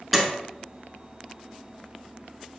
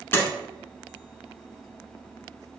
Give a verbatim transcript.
(no speech)